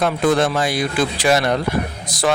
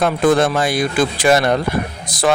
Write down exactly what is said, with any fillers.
Welcome to the my YouTube channel. So